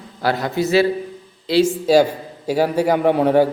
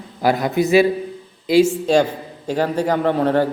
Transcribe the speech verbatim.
আর হাফিজের H F এখান থেকে আমরা মনে রাখব